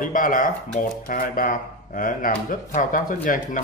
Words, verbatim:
ba lá, một hai ba. Đấy, làm rất thao tác rất nhanh.